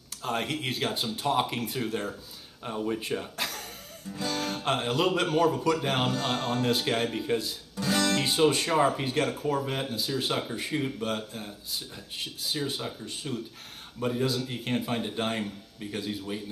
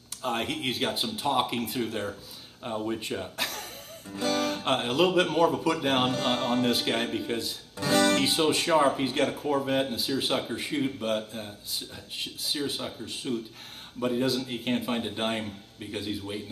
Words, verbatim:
uh, he, he's got some talking through there, uh, which uh, uh, a little bit more of a put down uh, on this guy because he's so sharp. He's got a Corvette and a seersucker suit, but uh, seersucker suit, but he doesn't. He can't find a dime because he's waiting